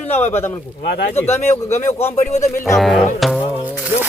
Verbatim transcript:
ના હોય પાછા મને તો ગમે ગમે કોમ પડ્યું હોય તો મિલ ના